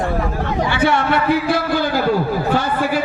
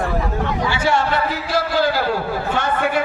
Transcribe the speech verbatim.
আচ্ছা আমরা তিনজন করে নেব, ফার্স্ট সেকেন্ড